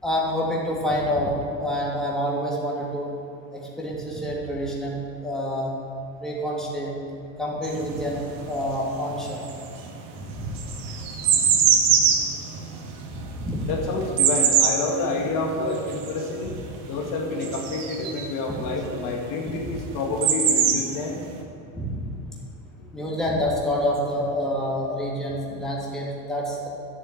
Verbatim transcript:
I'm hoping to find out, and I've always wanted to experience a traditional uh, recon stay complete with an uh, onshore. That sounds divine. I love the idea of uh, expressing yourself in a completely different way of life. My dream trip is probably to New Zealand. New Zealand, that's part of the uh, region's landscape. That's